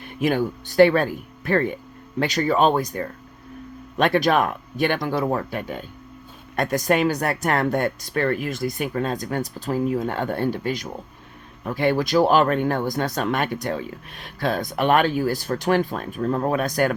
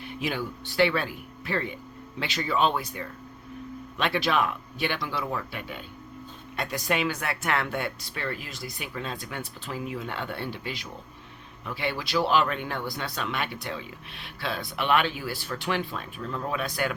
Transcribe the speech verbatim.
You know, stay ready, period. Make sure you're always there. Like a job, get up and go to work that day. At the same exact time that Spirit usually synchronizes events between you and the other individual. Okay, which you'll already know. It's not something I can tell you. Because a lot of you is for twin flames. Remember what I said